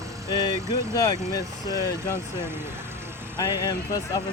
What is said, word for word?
Uh, guten Tag, Miss uh, Johnson. I am First Officer